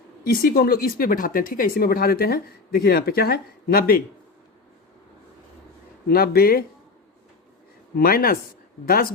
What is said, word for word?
इसी को हम लोग इस पे बैठाते हैं, ठीक है, इसी में बैठा देते हैं। देखिए यहाँ पे क्या है, नब्बे नब्बे माइनस दस